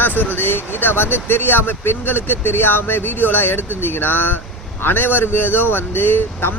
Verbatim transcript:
சொல்றது இதை வந்து தெரியாம பெண்களுக்கு தெரியாம வீடியோலாம் எடுத்திருந்தீங்கன்னா அனைவர் மீதும் வந்து தம்